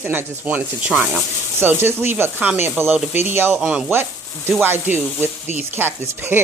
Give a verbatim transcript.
and I just wanted to try them. So just leave a comment below the video on what do I do with these cactus pears.